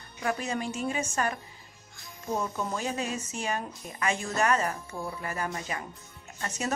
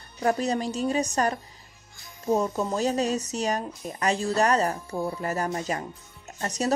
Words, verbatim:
rápidamente ingresar, por como ellas le decían, eh, ayudada por la dama Yang. Haciendo